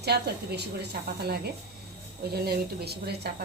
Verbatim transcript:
চা তো একটু বেশি করে চা পাতা লাগে, ওই জন্য আমি একটু বেশি করে চা